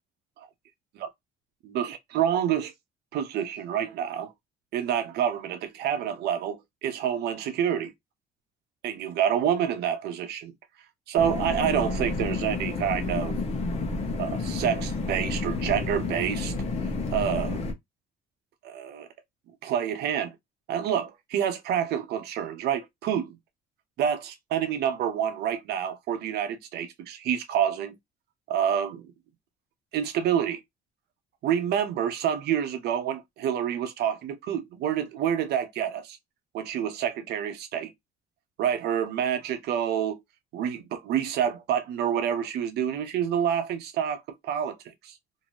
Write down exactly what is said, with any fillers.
the strongest position right now in that government at the cabinet level is Homeland Security. And you've got a woman in that position. So I, I don't think there's any kind of uh, sex-based or gender-based uh, uh, play at hand. And look, he has practical concerns, right? Putin, that's enemy number one right now for the United States because he's causing um, instability. Remember some years ago when Hillary was talking to Putin, where did where did that get us when she was Secretary of State, right? Her magical re reset button or whatever she was doing. I mean, she was the laughing stock of politics.